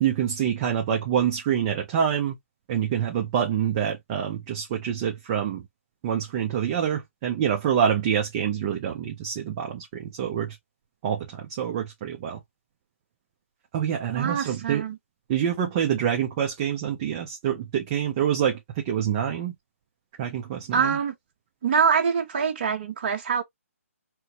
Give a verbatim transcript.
you can see kind of like one screen at a time, and you can have a button that um, just switches it from one screen to the other. And, you know, for a lot of D S games, you really don't need to see the bottom screen. So it works all the time. So it works pretty well. Oh, yeah. And awesome. I also, did, did you ever play the Dragon Quest games on D S? There, the game, there was like, I think it was nine? Dragon Quest nine? Um, no, I didn't play Dragon Quest. How